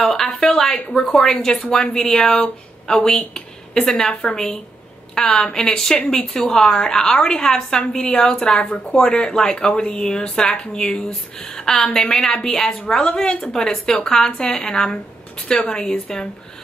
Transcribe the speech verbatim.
I feel like recording just one video a week is enough for me. Um, and it shouldn't be too hard. I already have some videos that I've recorded like over the years that I can use. Um, they may not be as relevant, but it's still content and I'm still going to use them.